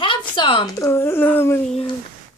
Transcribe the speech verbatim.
Have some. Oh, no,